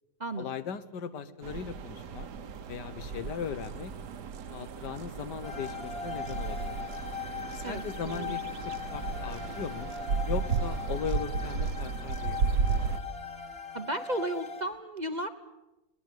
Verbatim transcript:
Anladım. Olaydan sonra başkalarıyla konuşmak veya bir şeyler öğrenmek hatıranın zamanla değişmesine neden olabilir. Evet. Sence zaman geçtikçe bu farklar artıyor mu yoksa olay olurken de farklar büyüyor mu? Ha, bence olay olduktan yıllar